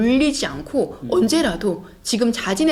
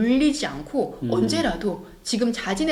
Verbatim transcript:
물리지 않고 음. 언제라도 지금 자진의